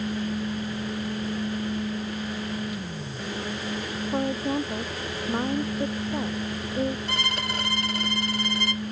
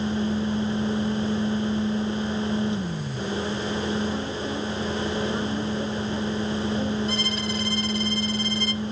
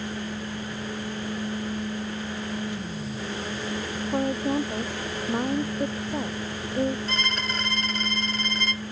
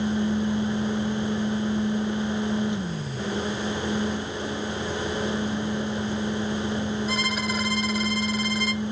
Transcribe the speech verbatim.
For example, my success is